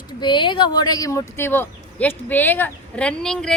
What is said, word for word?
ಎಷ್ಟು ಬೇಗ ಹೊರಗೆ ಮುಟ್ತೀವೋ, ಎಷ್ಟು ಬೇಗ ರನ್ನಿಂಗ್ ರೇಸ್